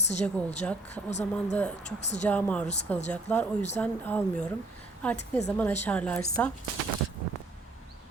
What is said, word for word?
sıcak olacak. O zaman da çok sıcağa maruz kalacaklar. O yüzden almıyorum. Artık ne zaman aşarlarsa